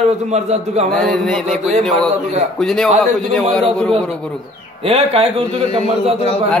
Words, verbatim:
तू मर जा तू हमारा कुछ नहीं होगा कुछ नहीं होगा कुछ नहीं होगा रुको रुको रुको ए काय करतो का मर जा तू